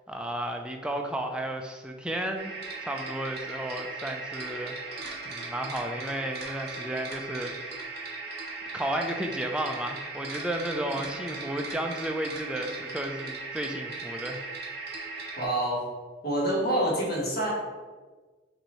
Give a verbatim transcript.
啊、离高考还有十天差不多的时候，算是嗯蛮好的，因为那段时间就是考完就可以解放了嘛。我觉得那种幸福将至未至的时刻是最幸福的。哇哦，我的话，我基本上